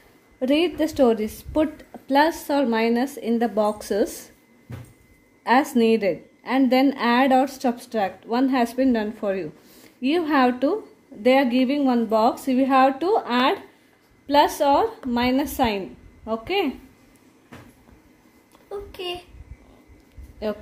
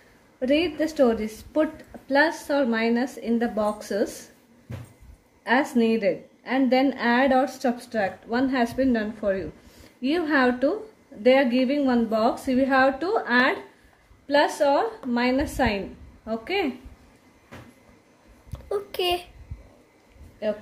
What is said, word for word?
Read the stories. Put plus or minus in the boxes as needed and then add or subtract. One has been done for you. You have to, they are giving one box, you have to add plus or minus sign. Okay? Okay.